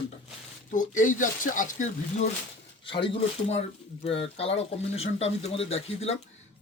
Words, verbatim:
তো এই যাচ্ছে আজকের ভিডিওর শাড়িগুলোর তোমার কালার ও কম্বিনেশনটা আমি তোমাদের দেখিয়ে দিলাম।